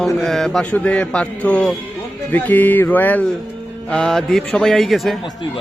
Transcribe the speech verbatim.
এবং বাসুদেব, পার্থ, ভিকি, রয়্যাল, দীপ সবাই আই গেছে।